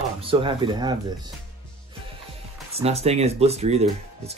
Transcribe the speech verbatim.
Oh, I'm so happy to have this. It's not staying in its blister either. It's